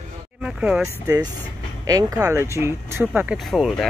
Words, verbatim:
Came across this Inkology two packet folder.